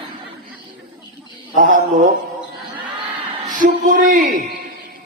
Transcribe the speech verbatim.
Paham, Bu? Syukuri